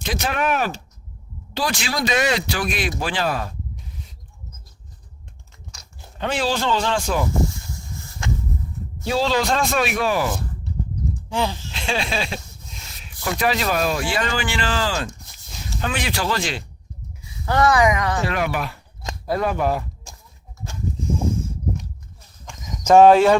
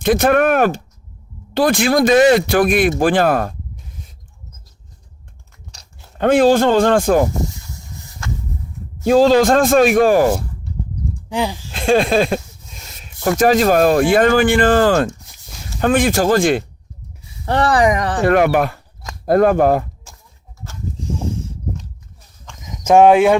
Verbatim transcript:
괜찮아. 또 지면 돼. 저기 뭐냐. 아니 이 옷은 어디서 났어? 이 옷 어디서 났어 이거? 네. 걱정하지 마요. 어. 이 할머니는 할머니 집 저거지? 어, 어. 일로 와봐. 일로 와봐. 자, 이 할머니